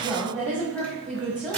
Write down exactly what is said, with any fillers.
Well, that is a perfectly good silver.